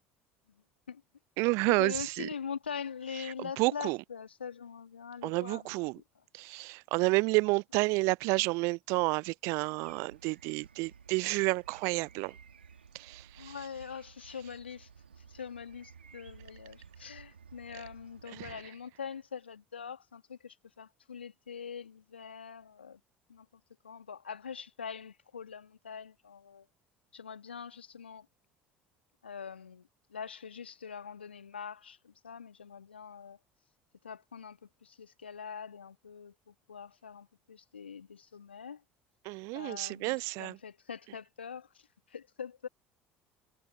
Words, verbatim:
Moi Vous avez aussi aussi. les montagnes, les l'Atlas, Beaucoup. là, ça j'aimerais bien aller On a voir. beaucoup. On a même les montagnes et la plage en même temps avec un, des, des, des, des vues incroyables. Ouais, oh, c'est sur ma liste, c'est sur ma liste de voyages. Mais euh, donc voilà, les montagnes, ça j'adore, c'est un truc que je peux faire tout l'été, l'hiver, euh, n'importe quand. Bon, après je suis pas une pro de la montagne, genre euh, j'aimerais bien justement, euh, là je fais juste de la randonnée marche comme ça, mais j'aimerais bien euh, peut-être apprendre un peu plus l'escalade et un peu pour pouvoir faire un peu plus des, des sommets. Mhm, c'est Euh, bien ça me ça. fait très très peur, ça me fait très peur.